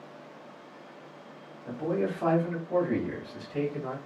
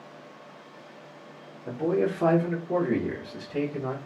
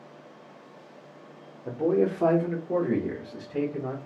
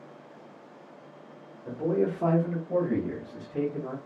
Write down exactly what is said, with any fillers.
A boy of five and a quarter years is taken on